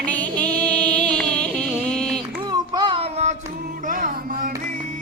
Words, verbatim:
భూపాల చూడమణి